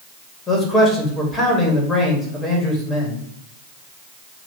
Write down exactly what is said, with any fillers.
Those questions were pounding in the brains of Andrew's men.